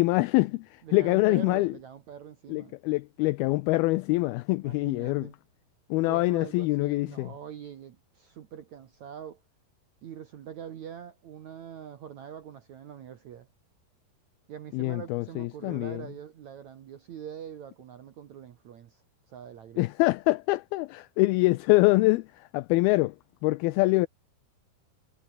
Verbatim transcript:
animal, le, le cae un animal, le cae un perro encima. Le, le, le cae un perro encima. Y es una vaina así y uno que dice... No, oye, súper cansado. Y resulta que había una jornada de vacunación en la universidad. Y a mí se, y me, entonces, se me ocurrió la, grandios, la grandiosa idea de vacunarme contra la influenza, o sea, de la gripe. ¿Y eso de dónde? Ah, primero, ¿por qué salió?